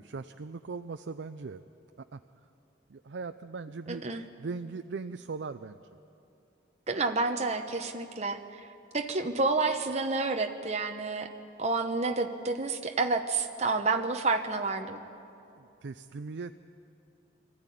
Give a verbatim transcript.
Şaşkınlık olmasa bence. Aa, hayatın bence bir rengi rengi solar bence. Değil mi? Bence kesinlikle. Peki bu olay size ne öğretti? Yani o an ne de dediniz ki evet tamam ben bunun farkına vardım. Teslimiyet